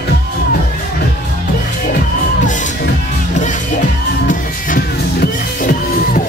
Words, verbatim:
(no speech)